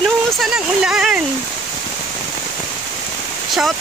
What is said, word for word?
Nuhusan ng ulan. Shout